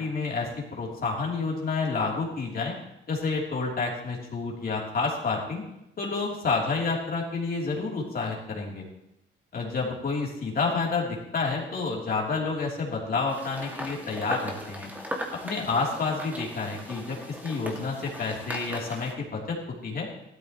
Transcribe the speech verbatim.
में ऐसी प्रोत्साहन योजनाएं लागू की जाएं, जैसे टोल टैक्स में छूट या खास पार्किंग, तो लोग साझा यात्रा के लिए ज़रूर उत्साहित करेंगे। अ, जब कोई सीधा फायदा दिखता है तो ज़्यादा लोग ऐसे बदलाव अपनाने के लिए तैयार रहते हैं। अपने आसपास भी देखा है कि जब किसी योजना से पैसे या समय की बचत होती है